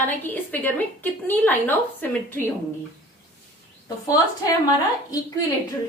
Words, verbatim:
कि इस फिगर में कितनी लाइन ऑफ सिमेट्री होंगी। तो फर्स्ट है हमारा इक्विलेटरल